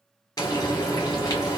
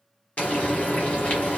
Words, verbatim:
(no speech)